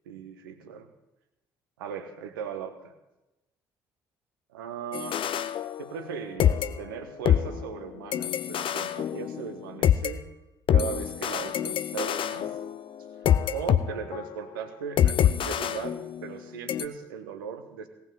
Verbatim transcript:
Sí, sí, claro. A ver, ahí te va la otra. Ah, ¿qué preferirías? ¿Tener fuerza sobrehumana, pero tu energía se desvanece cada vez que la usas? ¿O teletransportarte a cualquier lugar, pero sientes el dolor de